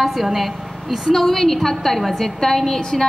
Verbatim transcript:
ますよね。椅子の上に立ったりは絶対にしない。